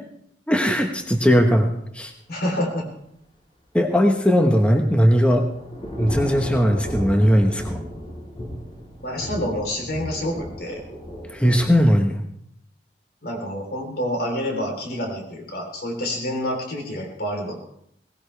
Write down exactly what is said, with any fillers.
ちょっと違うかな。え、アイスランド何、何が、全然知らないんですけど何がいいんですか？まあアイスランドも自然がすごくって、え、そうなんや。なんかもう本当あげればキリがないというか、そういった自然のアクティビティがいっぱいあるの。